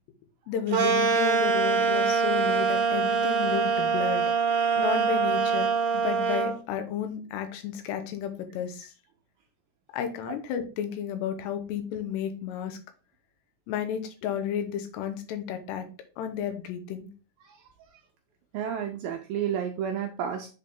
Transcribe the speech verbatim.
The visibility on the road was so low that everything looked blurred, not by nature, but by our own actions catching up with us. I can't help thinking about how people make masks manage to tolerate this constant attack on their breathing. Yeah, exactly. Like when I passed